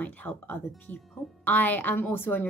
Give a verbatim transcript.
might help other people. I am also on your